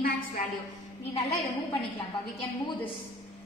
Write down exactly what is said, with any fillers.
max value. நீ நல்லா இத move பண்ணிக்கலாம்ப்பா. We can move this.